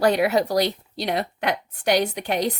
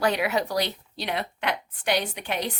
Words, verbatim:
later. Hopefully, you know, that stays the case.